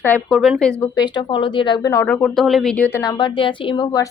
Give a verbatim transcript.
Subscribe করবেন, Facebook পেজটা follow দিয়ে রাখবেন। অর্ডার করতে হলে ভিডিওতে নাম্বার দেওয়া আছে, ইমো হোয়াটসঅ্যাপ